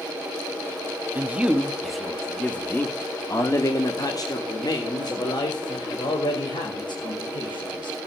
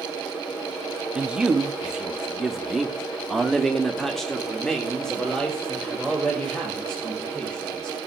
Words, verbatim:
And you, if you will forgive me, are living in the patched-up remains of a life that had already had its complications.